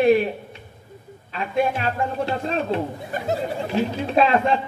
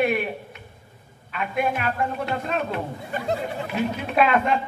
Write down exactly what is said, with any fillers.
आता आपल्याला नको तसं नको काय असतात